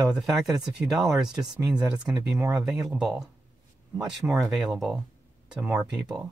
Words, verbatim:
So the fact that it's a few dollars just means that it's going to be more available, much more available to more people.